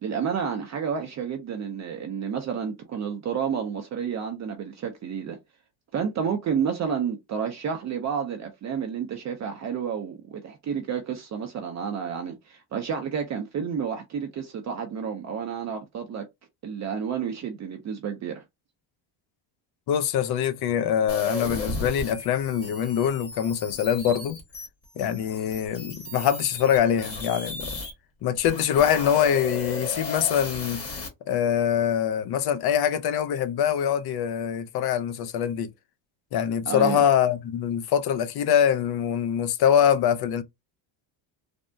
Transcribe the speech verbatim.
للأمانة يعني حاجة وحشة جدا إن إن مثلا تكون الدراما المصرية عندنا بالشكل دي ده. فأنت ممكن مثلا ترشح لي بعض الأفلام اللي أنت شايفها حلوة و- وتحكي لي كده قصة مثلا عنها يعني. رشح لي كده كام فيلم واحكي لي قصة واحد منهم، أو أنا أنا أختار لك العنوان ويشدني بنسبة كبيرة. بص يا صديقي، آه، انا بالنسبه لي الافلام اليومين دول وكمسلسلات برضو يعني ما حدش يتفرج عليها يعني. ما تشدش الواحد ان هو ي- يسيب مثلا آه، مثلا اي حاجه تانية هو بيحبها ويقعد ي- يتفرج على المسلسلات دي. يعني أيوه. بصراحه الفتره الاخيره المستوى بقى في